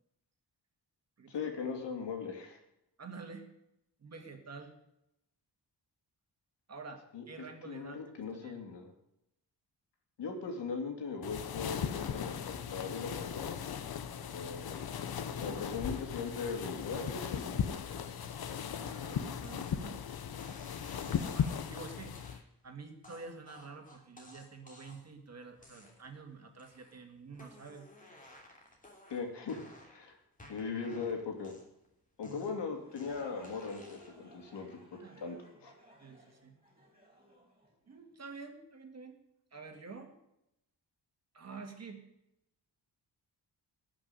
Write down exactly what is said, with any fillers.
Sí, que no sea un mueble. Ándale, un vegetal. Ahora, Sí, ¿qué rango de edad te efectivamente que no sea gustaría? nada. Yo personalmente me voy con hasta diez años. O sea, personalmente estoy entre veintinueve y veinticinco. Bueno, digo, es que a mí todavía suena raro porque yo ya tengo veinte y todavía, o sea, años atrás ya tienen uno, ¿sabes? Sí, viví esa época. Aunque bueno, tenía amor en esa época, entonces no me preocupé tanto. Sí, sí, sí. Mm, está bien, está bien, está bien. A ver, yo. Ah, es que